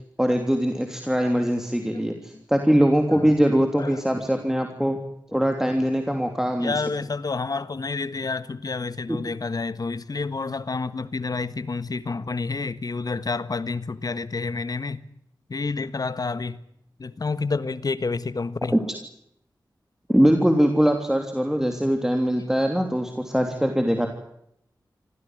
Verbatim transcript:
और एक दो दिन एक्स्ट्रा इमरजेंसी के लिए, ताकि लोगों को भी जरूरतों के हिसाब से अपने आप को थोड़ा टाइम देने का मौका मिल यार सके। वैसा तो हमारे को नहीं देते यार छुट्टियां, वैसे तो देखा जाए तो इसलिए बोल रहा था, मतलब कि इधर ऐसी कौन सी कंपनी है कि उधर चार पाँच दिन छुट्टियां देते हैं महीने में। यही देख रहा था अभी, देखता हूँ किधर मिलती है क्या वैसी कंपनी। बिल्कुल बिल्कुल, आप सर्च कर लो जैसे भी टाइम मिलता है ना, तो उसको सर्च करके देखा